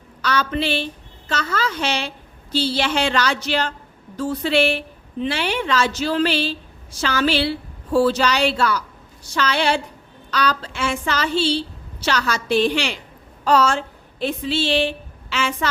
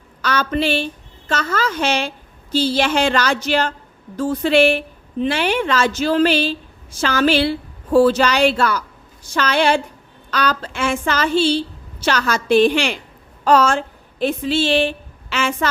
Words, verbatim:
आपने कहा है कि यह राज्य दूसरे नए राज्यों में शामिल हो जाएगा। शायद आप ऐसा ही चाहते हैं और इसलिए ऐसा